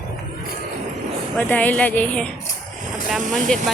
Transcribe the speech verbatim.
વધારેલા જે છે આપણા મંદિર